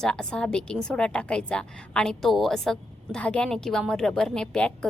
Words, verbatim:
चा असा हा बेकिंग सोडा टाकायचा आणि तो असं धाग्याने किंवा मग रबरने पॅक करून